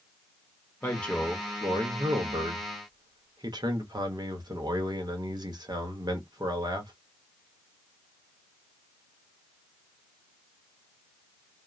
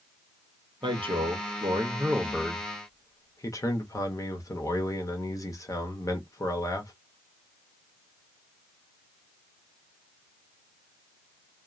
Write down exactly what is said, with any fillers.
"By Jove, Lord Hurlbird!" He turned upon me with an oily and uneasy sound meant for a laugh.